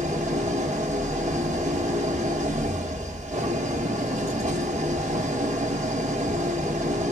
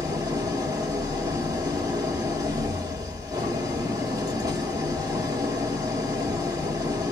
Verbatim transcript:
(no speech)